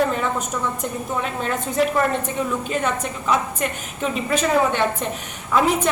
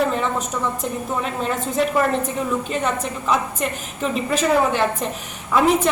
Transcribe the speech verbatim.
মেয়েরা কষ্ট পাচ্ছে, কিন্তু অনেক মেয়েরা সুইসাইড করে নিচ্ছে, কেউ লুকিয়ে যাচ্ছে, কেউ কাঁদছে, কেউ ডিপ্রেশনের মধ্যে যাচ্ছে। আমি